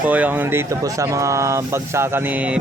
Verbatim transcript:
po yung nandito po sa mga bagsakan ni